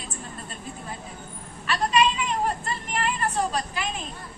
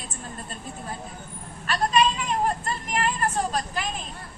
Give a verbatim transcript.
म्हणलं तर भीती वाटते. अगं काही नाही, चल मी आहे ना सोबत, काही नाही.